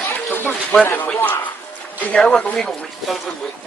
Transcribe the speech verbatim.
Bueno, güey. Dije agua con hijo, güey.